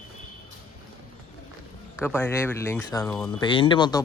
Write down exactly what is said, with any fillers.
ഒക്കെ പഴയ ബിൽഡിങ്സാന്ന് തോന്നുന്നു. പെയിൻറ്റ് മൊത്തം